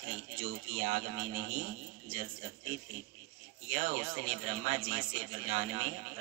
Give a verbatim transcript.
थी जो कि आग में नहीं जल सकती थी। यह उसने ब्रह्मा जी से वरदान में